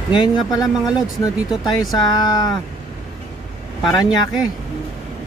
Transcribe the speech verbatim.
Ngayon nga pala mga lods, nandito tayo sa Parañaque.